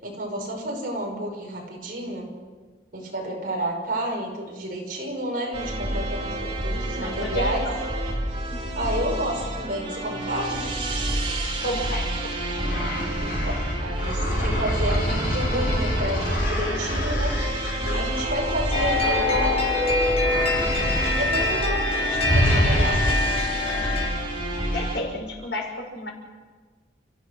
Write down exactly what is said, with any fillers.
Então, eu vou só fazer um hambúrguer rapidinho. A gente vai preparar a carne, tudo direitinho, né? A gente compra todos os materiais. Ah, eu gosto também de comer carne. Como carne. Você tem que fazer aqui de hambúrguer direitinho, né? A gente vai fazer. Perfeito, a gente conversa um pouquinho mais.